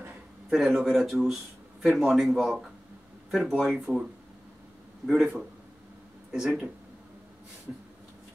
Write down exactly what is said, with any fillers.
फिर aloe vera juice, फिर morning walk, फिर boiled food. Beautiful, isn't it?